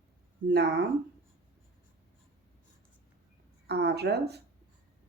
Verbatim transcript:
नाम, आरव,